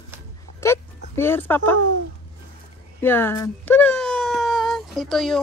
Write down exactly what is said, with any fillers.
Kek, here's Papa. Oh. Yan. Tada! Ito yung